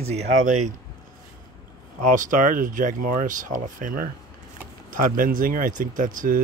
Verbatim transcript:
How they all start is Jack Morris, Hall of Famer. Todd Benzinger, I think that's his.